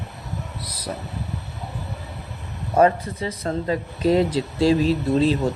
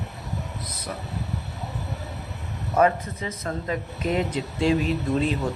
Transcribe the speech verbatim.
अर्थ से संध के जितने भी दूरी होते